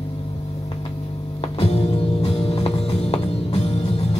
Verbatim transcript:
(no speech)